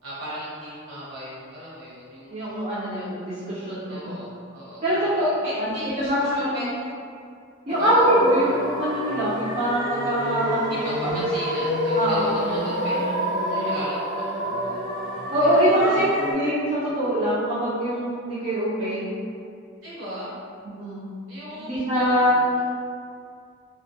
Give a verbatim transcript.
Ah, parang hindi humaba yung alam mo yun, yung Yung ano yung diskusyon niyo. Oo, oo. Pero totoo Kahit naman hindi kasi diskusyon, parang kahit yung away oo. mo yung ano niyo lang yung parang pagkaka-ano Hindi niyo lang. pagpapansinan, ga gano'n Oo. naman agad pero Mm. usually kapag Oo, iba kasi yung feeling sa totoo lang kapag yung hindi kayo okey. 'Di ba? Mm, Yung hindi siya